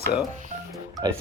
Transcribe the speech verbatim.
So, I